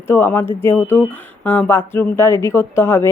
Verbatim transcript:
তো আমাদের যেহেতু বাথরুমটা রেডি করতে হবে